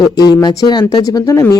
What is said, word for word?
তো এই মাছের আন্তাজ মতন আমি